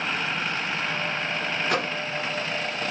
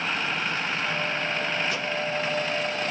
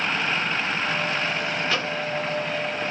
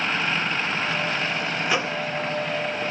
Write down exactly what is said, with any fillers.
(no speech)